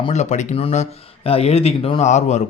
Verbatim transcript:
தமிழில் படிக்கணும்னு எழுதிக்கணும்னு ஆர்வம் இருக்கும்.